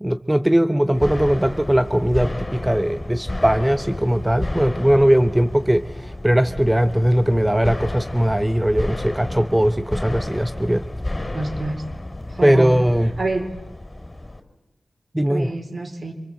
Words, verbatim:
No, no he tenido como tampoco tanto contacto con la comida típica de, de España, así como tal. Bueno, tuve una novia un tiempo que, pero era asturiana, entonces lo que me daba era cosas como de ahí, rollo, no sé, cachopos y cosas así de Asturias. Ostras. Jo. Pero, A ver, dime, dime. pues no sé.